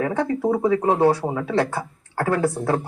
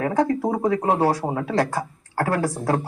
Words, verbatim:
కనుక అది తూర్పు దిక్కులో దోషం ఉన్నట్టు లెక్క. అటువంటి సందర్భం